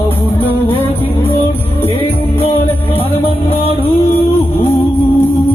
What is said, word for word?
ఉన్నవో చిన్నోడు ఏమున్నాలే మనమన్నాడు.